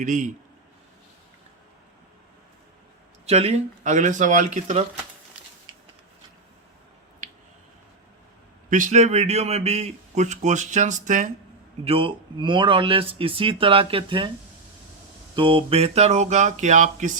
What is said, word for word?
D. चलिए अगले सवाल की तरफ। पिछले वीडियो में भी कुछ क्वेश्चंस थे जो मोर और लेस इसी तरह के थे, तो बेहतर होगा कि आप किसी